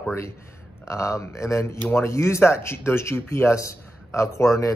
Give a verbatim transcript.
property. Um, and then you want to use that G those G P S uh, coordinates